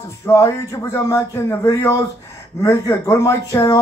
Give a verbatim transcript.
Subscribe YouTube channel, making the videos. Make a go to my channel.